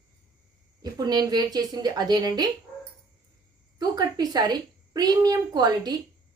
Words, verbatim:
ఇప్పుడు నేను వేర్ చేసింది అదేనండి. Two cut piece sari, premium quality,